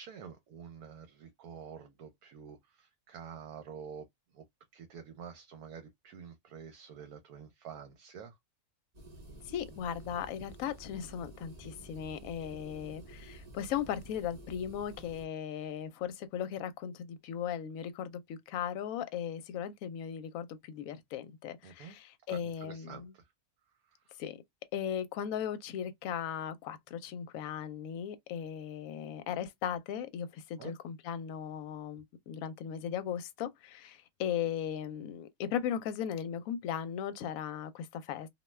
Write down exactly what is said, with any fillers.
C'è un ricordo più caro o p che ti è rimasto magari più impresso della tua infanzia? Sì, guarda, in realtà ce ne sono tantissimi, ehm, possiamo partire dal primo che forse è quello che racconto di più, è il mio ricordo più caro e sicuramente il mio i ricordo più divertente. Mh-mh. Ah, Ehm interessante. sì, e quando avevo circa quattro cinque anni, ehm, era estate, io festeggio il Ah. compleanno durante il mese di agosto, ehm, e proprio in occasione del mio compleanno c'era questa festa